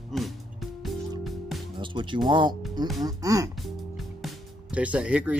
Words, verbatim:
Mm. That's what you want. Mm-mm-mm. Taste that hickory